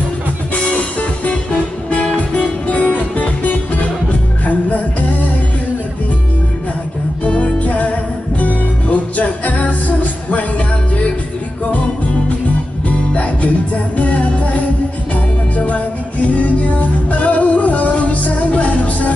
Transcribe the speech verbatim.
하나의 글래비 나가볼게 옷장에서 수행한지 그리고 따뜻한 내 발 나를 만져와 있는 그녀 oh, oh, 상관없어